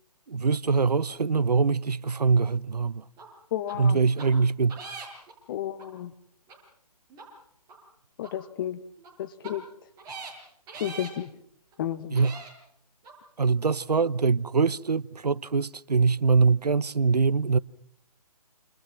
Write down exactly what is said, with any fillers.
Wirst du herausfinden, warum ich dich gefangen gehalten habe und wer Wow. ich eigentlich bin. Oh. Oh, das klingt das klingt intensiv, sagen wir so. Ja, also das war der größte Plot-Twist, den ich in meinem ganzen Leben in der